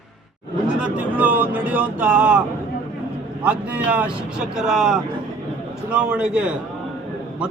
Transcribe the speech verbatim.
ಮುಂದಿನ ತಿಂಗಳು ನಡೆಯುವಂತಹ ಆಗ್ನೇಯ ಶಿಕ್ಷಕರ ಚುನಾವಣೆಗೆ